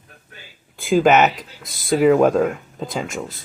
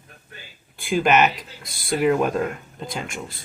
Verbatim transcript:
two back severe weather potentials.